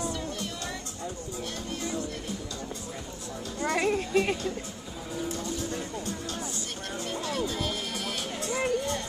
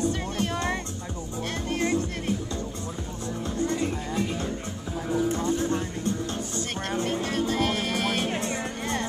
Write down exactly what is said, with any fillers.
Western New York and New York City. Right? Sick of Finger Lakes. Yeah.